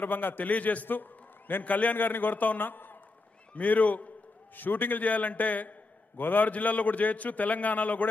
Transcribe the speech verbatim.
సందర్భంగా తెలియజేస్తూ నేను కళ్యాణ్ గారిని కోరుతా ఉన్నా, మీరు షూటింగ్లు చేయాలంటే గోదావరి జిల్లాలో కూడా చేయొచ్చు, తెలంగాణలో కూడా